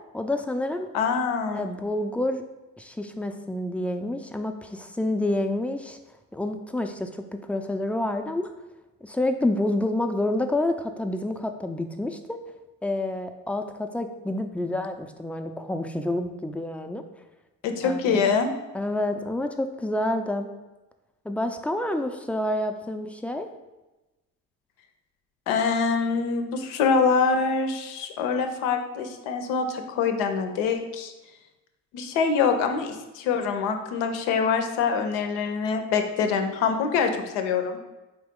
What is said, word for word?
O da sanırım e, bulgur şişmesin diyeymiş ama pişsin diyeymiş. Unuttum açıkçası, çok bir prosedürü vardı ama sürekli buz bulmak zorunda kalıyordu. Kata, bizim katta bitmişti. E, alt kata gidip rica etmiştim, öyle komşuculuk gibi yani. E çok iyi. Evet ama çok güzeldi. Başka var mı şu sıralar yaptığın bir şey? Ee, bu sıralar öyle farklı işte en son takoyu denedik. Bir şey yok ama istiyorum. Hakkında bir şey varsa önerilerini beklerim. Hamburger çok seviyorum.